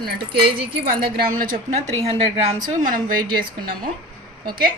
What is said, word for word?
అన్నట్టు కేజీకి వంద గ్రాముల చొప్పున త్రీ హండ్రెడ్ గ్రామ్స్ మనం వెయిట్ చేసుకున్నాము. ఓకే,